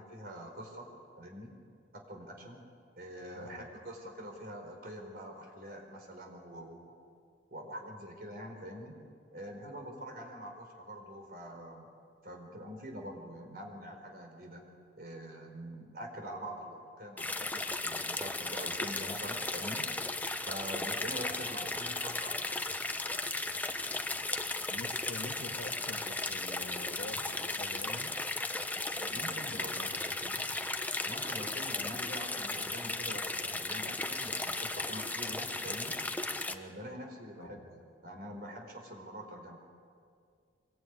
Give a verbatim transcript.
فيها قصه فاهمني اكتر من اكشن. آه، احب قصه كده وفيها قيم بقى واخلاق مثلا و... و- وحاجات زي كده يعني فاهمني. آه، بحيث برضه اتفرج عليها مع الاسره برضه ف فبتبقى مفيده برضه يعني نتعلم نعرف حاجه جديده. آه، ناكد على بعض القيم والاخلاق اللي في المسلسل ده او الفيلم ده مثلا فاهمني. فبتلاقيني بس مع كل فتره مش مش متاكد راجع او حاجه يعني. آه، ممكن ممكن لو فيلم اجنبي بقى احنا متابعين كده ومتابعين اكشن بس قصه تكون كتير يعني فاهمني. آه، بلاقي نفسي بحبه يعني يعني انا ما بحبش افصل من موضوع الترجمه.